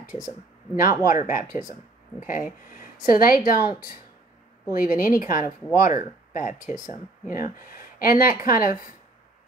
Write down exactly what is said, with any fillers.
baptism, not water baptism, okay? So they don't believe in any kind of water baptism, you know. And that kind of